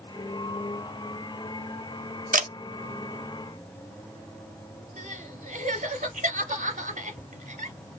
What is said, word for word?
(no speech)